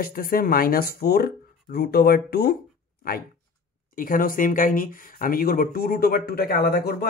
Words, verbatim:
আসতেছে minus four root over two I. এখানেও same কাহিনী, আমি কি করবো টু রুট ওভার টুটাকে আলাদা করবো